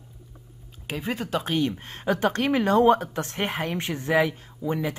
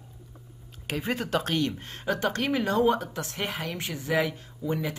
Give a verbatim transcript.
كيفية التقييم. التقييم اللي هو التصحيح هيمشي ازاي والنتائج